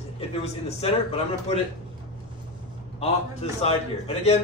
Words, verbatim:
if it was in the center, but I'm gonna put it off to the side here. And again,